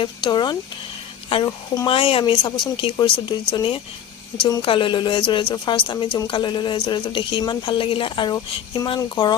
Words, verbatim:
তৰণ আৰু হুমাই আমি চাবচোন কি কৰিছো দুইজনীয়ে জুমকা লৈ ললো এজোৰ এজোৰ ফাৰ্স্ট আমি জুমকা লৈ ললো এজোৰ এজোৰ দেখি ইমান ভাল লাগিলে আৰু ইমান গৰম